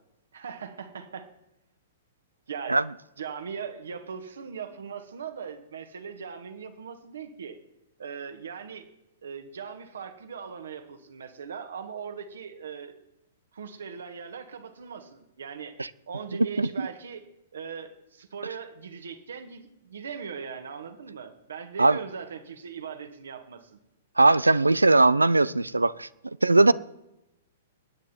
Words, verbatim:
Ya Hem cami ya- yapılsın yapılmasına da mesele caminin yapılması değil ki. Ee, yani e, cami farklı bir alana yapılsın mesela ama oradaki e, kurs verilen yerler kapatılmasın. Yani onca genç belki e, spora gidecekken gid- gidemiyor yani anladın mı? Ben demiyorum abi, zaten kimse ibadetini yapmasın. abi sen bu işlerden anlamıyorsun işte bak. Zaten